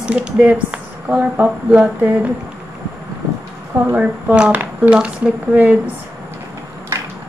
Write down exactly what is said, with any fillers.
Lip Dips, ColourPop Blotted, ColourPop Luxe Liquids,